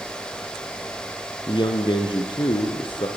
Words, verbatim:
Young Danger two is